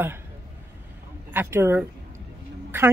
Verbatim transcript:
after